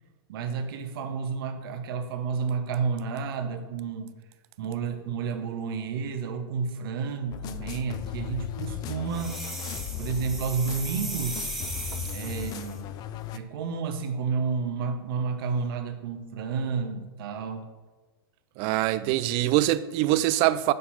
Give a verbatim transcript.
Mas aquele famoso, maca- aquela famosa macarronada com molho, molho à bolonhesa ou com frango também, aqui a gente costuma, por exemplo, aos domingos, é, é comum assim comer uma, uma macarronada com frango e tal. Ah, entendi. E você, e você sabe